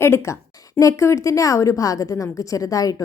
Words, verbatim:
എടുക്കാം. നെക്ക് വിഡ്ത്തിൻ്റെ ആ ഒരു ഭാഗത്ത് നമുക്ക് ചെറുതായിട്ട്